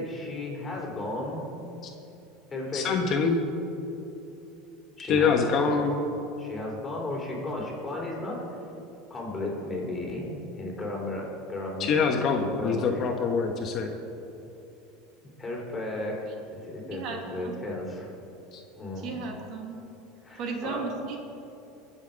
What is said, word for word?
She has gone. Perfect. Something. She, she has, has gone. She has gone or she gone. She gone is not complete, maybe in grammar. grammar. She has gone is the proper word to say. Perfect. She has. Mm. She has gone. For example,